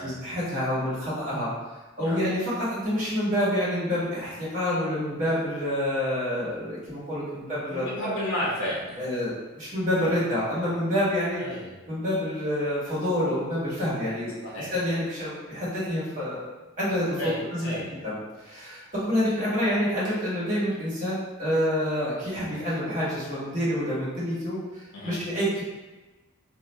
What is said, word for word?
صحتها ومن خطأها، أو يعني فقط أنت مش من باب يعني من باب الاحتقار ولا من باب ال كيما نقولوا من باب ال بحُب المعرفة يعني. آآ مش من باب الرِّدّة، أما من باب يعني إمم، من باب ال الفضول ومن باب الفهم يعني، صحيح. الإنسان يعني بش بحد ذاته ف عنده هذا الفضول أيوه، لازم أيوه. يفهم. دونك من هذيك العبرة يعني تعلمت إنه دايمًا الإنسان آآ كي يحب يتعلم حاجة سواء من دينه والّا من دنيته باش اهم. يعيب